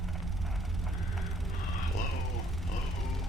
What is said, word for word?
Hello? Hello?